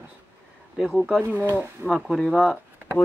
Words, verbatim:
で他にも、まあ、これは